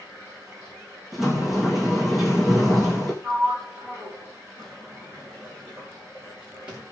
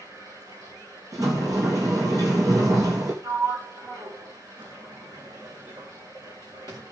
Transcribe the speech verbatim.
(no speech)